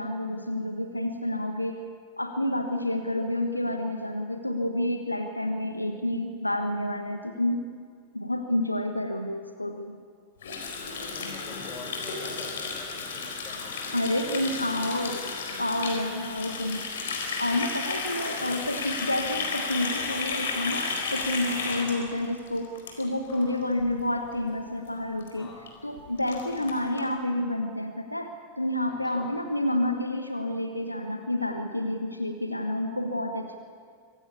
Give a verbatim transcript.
चाहते हो जिसमें मतलब कोई कनेक्शन बनाओगे, अपनी बातें शेयर करोगे और क्या करना चाहते हो, तो वो भी एक लाइफ टाइम में एक ही बार मिलने वाला है जिसमें तुम बहुत एन्जॉय करोगे उसको। मतलब बहुत बढ़िया लग रहा है मतलब आपकी बातें सुन के। और और और एंड पता है ऐसे फीडबैक ऐसे नेगेटिव फीडबैक है ना, अगर इमोशनल हो गए हैं तो तो वो होने वाले वाले फेमस से बाहर हो गए। हाँ, तो वैसे हमारे यहाँ पे भी बनते हैं पता है। तुम यहाँ पे अच्छा, आओगे ना, मेरी मम्मा ने एक शॉल लेके जाना अपनी दादी के लिए मुझे, मेरी अनमोल को बहुत अच्छा